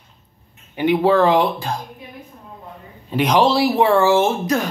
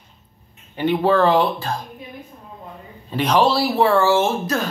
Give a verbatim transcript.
in the world, in the holy world,